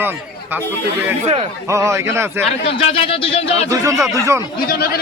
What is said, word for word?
passport হ্যাঁ হ্যাঁ এখানে আছে দুজন দুজন